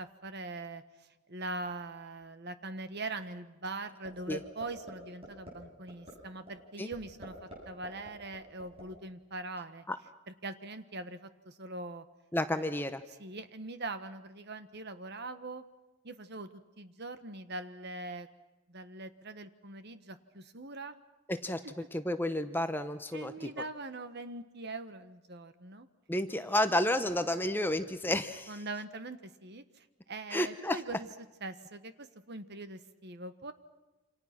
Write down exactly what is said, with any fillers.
a fare la la cameriera nel bar dove Sì. poi sono diventata banconista, ma perché io Sì. mi sono fatta valere e ho voluto imparare, Ah. perché altrimenti avrei fatto solo La cameriera. sì, e mi davano praticamente io lavoravo io facevo tutti i giorni dalle dalle tre del pomeriggio a chiusura Eh certo, perché poi quello e il bar non e sono mi tipo davano venti euro al giorno. venti e guarda allora so andata meglio io, ventisei. Fondamentalmente sì. E poi cosa è successo? Che questo fu in periodo estivo, po